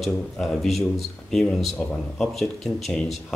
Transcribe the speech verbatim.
Uh, visual appearance of an object can change